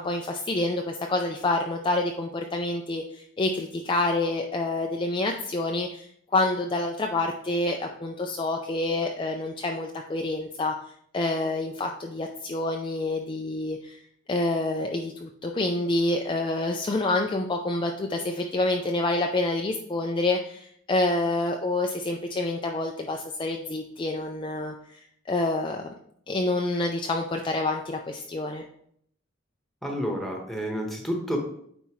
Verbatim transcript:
po' infastidendo questa cosa di far notare dei comportamenti e criticare, ehm, delle mie azioni, quando dall'altra parte, appunto, so che, ehm, non c'è molta coerenza, ehm, in fatto di azioni e di ehm, e di tutto. Quindi, ehm, sono anche un po' combattuta se effettivamente ne vale la pena di rispondere, ehm, o se semplicemente a volte basta stare zitti e non ehm, e non diciamo portare avanti la questione. Allora, ehm, innanzitutto